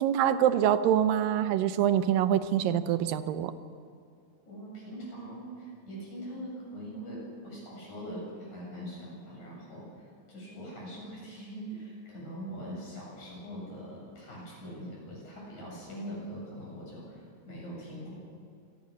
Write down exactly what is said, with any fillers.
听他的歌比较多吗？还是说你平常会听谁的歌比较多？我平常也听他的歌，因为我小时候的还蛮喜欢他的，然后就是我还是会听，可能我小时候的他出的一些歌，就他比较新的歌，可能我就没有听过。